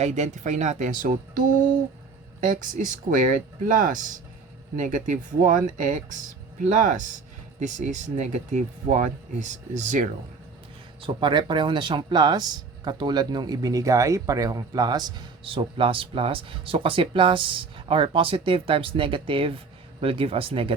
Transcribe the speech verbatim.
identify natin. So, two x squared plus negative one x plus this is negative one is zero. So, pare-pareho na siyang plus. Katulad nung ibinigay, parehong plus. So, plus, plus. So, kasi plus or positive times negative will give us negative.